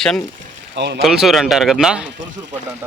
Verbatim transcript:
తులసూరు అంటారు కదా, తులసూరు పడ్డ అంటారు.